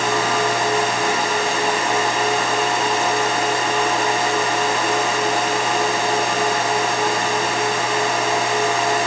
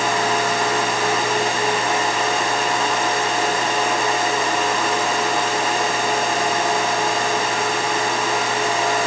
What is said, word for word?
(no speech)